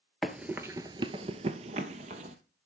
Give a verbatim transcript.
(no speech)